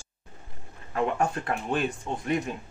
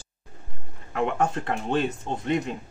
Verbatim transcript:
our African ways of living.